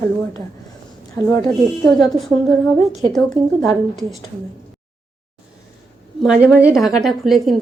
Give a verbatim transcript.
হালুয়াটা হালুয়াটা দেখতেও যত সুন্দর হবে খেতেও কিন্তু দারুণ টেস্ট হবে। মাঝে মাঝে ঢাকাটা খুলে কিন্তু